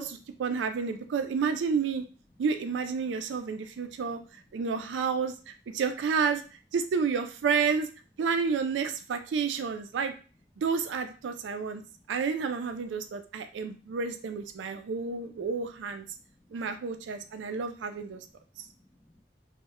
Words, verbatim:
to keep on having it, because imagine me, you imagining yourself in the future, in your house, with your cars, just with your friends, planning your next vacations. Like, those are the thoughts I want. And anytime I'm having those thoughts, I embrace them with my whole, whole hands, with my whole chest, and I love having those thoughts.